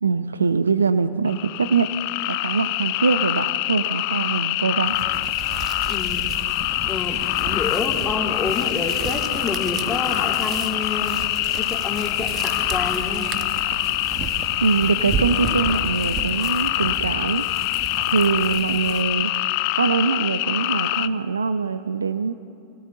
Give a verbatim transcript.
Ừm, thì bây giờ mình cũng đành phải chấp nhận cái thái độ thân thiết của bạn thôi, chúng ta mình cố gắng. Ừm, ờ, bữa con uống rồi chết cái đồng nghiệp có hỏi thăm cái cho ông chạy tặng quà gì không? Ừm, được cái công ty của mọi người cũng tình cảm, thì mọi người con đối mọi người cũng hỏi thăm hỏi lo rồi cũng đến